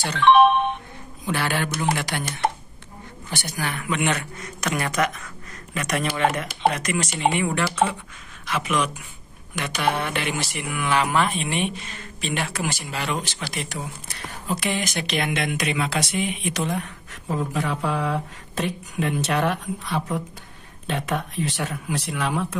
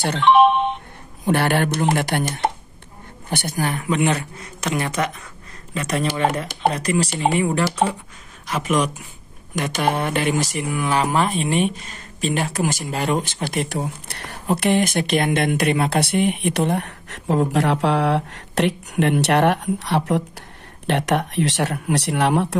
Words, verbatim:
Cara udah ada belum datanya, prosesnya bener, ternyata datanya udah ada, berarti mesin ini udah ke upload data dari mesin lama ini pindah ke mesin baru, seperti itu. Oke, sekian dan terima kasih. Itulah beberapa trik dan cara upload data user mesin lama ke